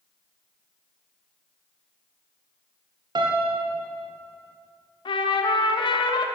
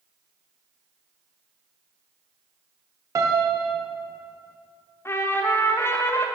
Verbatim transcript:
(no speech)